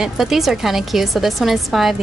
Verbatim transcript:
But these are kind of cute. So this one is five.